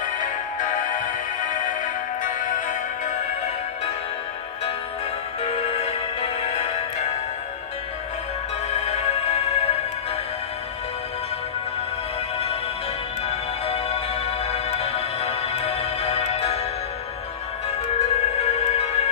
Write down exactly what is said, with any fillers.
(no speech)